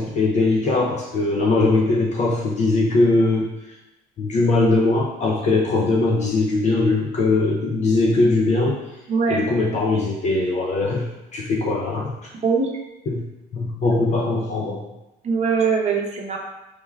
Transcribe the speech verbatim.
et délicat parce que la majorité des profs disaient que du mal de moi, alors que les profs de maths disaient du bien, du- que, disaient que du bien. Et du Ouais, coup, mes parents, ils étaient genre, euh, tu fais quoi là? bah oui. On peut pas comprendre. Ouais, ouais, ouais, c'est grave.